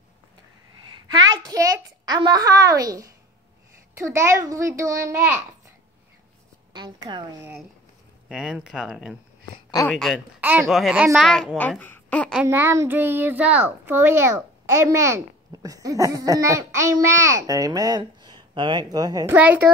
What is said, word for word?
Hi kids, I'm Ahari. Today we're doing math and coloring. And coloring. Very and, good. And, so go ahead and, and start my, one. And, and I'm three years old. For real. Amen. This is the name. Amen. Amen. All right, go ahead. Praise the